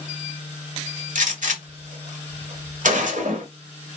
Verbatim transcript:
(no speech)